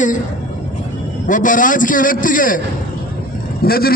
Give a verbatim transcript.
ಒಬ್ಬ ರಾಜಕೀಯ ವ್ಯಕ್ತಿಗೆ ಎದುರು